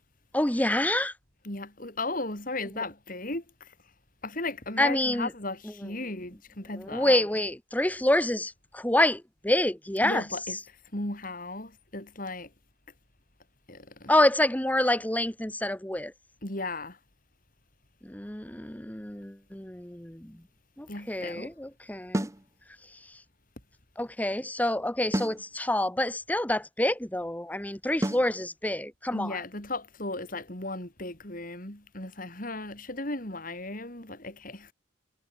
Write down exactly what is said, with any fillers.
Oh yeah? Yeah. Oh, sorry, is that big? I feel like American I mean, houses are huge compared to that. Wait, house. wait. Three floors is quite big, yes. No, but it's a small house. It's like... Yeah. Oh, it's like more like length instead of width. Yeah. Mm, okay, yeah, okay. Okay, so, okay, so it's tall. But still, that's big, though. I mean, three floors is big. Come on. Yeah, the top floor is like one big room. And it's like, huh, it should have been my room, but okay.